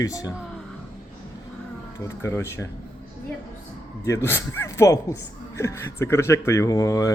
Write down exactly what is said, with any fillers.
Тут, коротше, дідус. Дідус. Паус. Це, коротше, як то його...